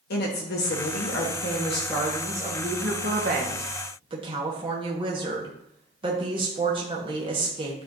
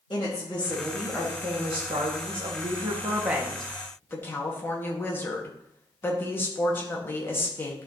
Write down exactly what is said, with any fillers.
In its vicinity are the famous gardens of Luther Burbank, the California Wizard, but these fortunately escaped